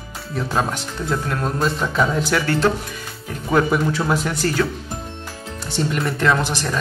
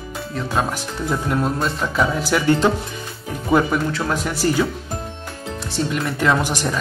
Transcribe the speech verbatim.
y otra más. Entonces ya tenemos nuestra cara del cerdito. El cuerpo es mucho más sencillo. Simplemente vamos a hacer